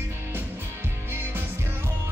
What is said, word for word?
(no speech)